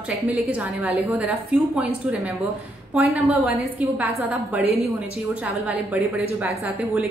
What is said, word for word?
Track में लेके जाने वाले हो, there are few points to remember. Point number one is कि वो बैग ज्यादा बड़े नहीं होने चाहिए, वो ट्रैवल वाले बड़े बड़े जो बैग्स आते हैं वो